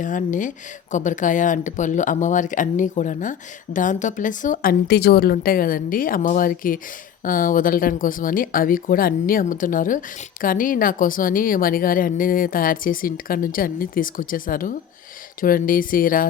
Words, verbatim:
ఉదయాన్నే కొబ్బరికాయ అంటిపళ్ళు అమ్మవారికి అన్నీ కూడా దాంతో ప్లస్ అంటి జోర్లు ఉంటాయి కదండి అమ్మవారికి వదలడం కోసమని అవి కూడా అన్నీ అమ్ముతున్నారు. కానీ నా కోసమని మణిగారి అన్నీ తయారు చేసి ఇంటికాడ నుంచి అన్నీ తీసుకొచ్చేసారు. చూడండి సీర